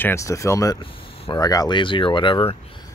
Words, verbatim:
chance to film it, or I got lazy or whatever.